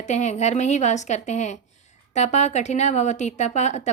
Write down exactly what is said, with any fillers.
हैं, घर में ही वास करते हैं। तपा कठिना भवति, तपा